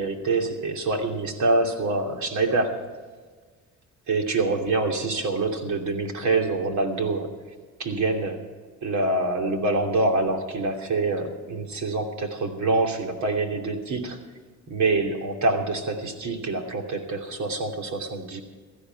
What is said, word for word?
vérité, c'était soit Iniesta, soit Schneider. Et tu reviens aussi sur l'autre de deux mille treize, où Ronaldo qui gagne la- le Ballon d'Or alors qu'il a fait euh, une saison peut-être blanche, il n'a pas gagné de titre, mais en termes de statistiques, il a planté peut-être soixante ou soixante-dix